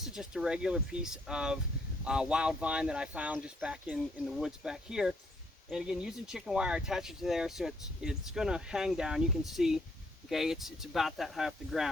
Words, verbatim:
This is just a regular piece of uh, wild vine that I found just back in, in the woods back here. And again, using chicken wire, I attach it to there so it's, it's going to hang down. You can see, okay, it's, it's about that high off the ground.